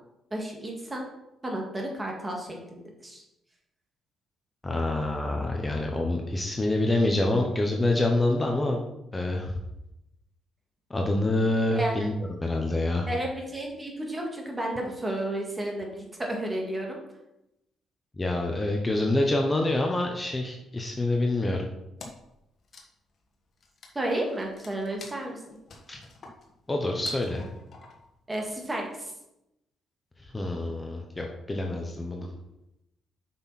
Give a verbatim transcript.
Başı insan, kanatları kartal şeklindedir. Aa, yani onun ismini bilemeyeceğim ama gözümde canlandı ama e, adını Yani bilmiyorum herhalde ya. verebileceğim bir ipucu yok çünkü ben de bu soruları seninle birlikte öğreniyorum. Ya e, gözümde canlanıyor ama şey ismini bilmiyorum. Söyleyeyim mi? Söylemek ister misin? Olur söyle. E, Sphinx. Hmm, yok bilemezdim bunu.